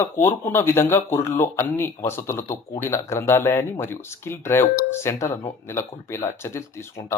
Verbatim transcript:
కోరుకున్న విధంగా కొరిలో అన్ని వసతులతో కూడిన గ్రంథాలయాన్ని మరియు స్కిల్ డ్రైవ్ సెంటర్లను నెలకొల్పేలా చర్యలు తీసుకుంటాం.